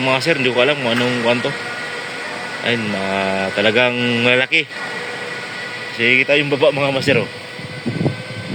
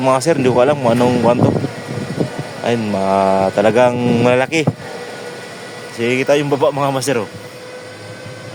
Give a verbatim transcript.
Mga sir, hindi ko alam kung anong kwanto. Ayun, mga talagang malaki. Sige, kita yung baba mga master, oh.